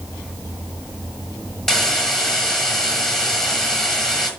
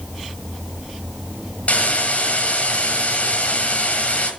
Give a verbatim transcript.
(no speech)